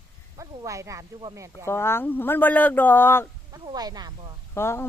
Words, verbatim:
มันหูไหวหนามอยู่บ่แม่นของมันบ่เลิกดอกมันหูไหวหนามบ่ของ